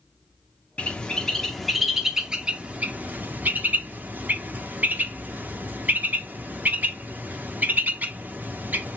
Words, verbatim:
(no speech)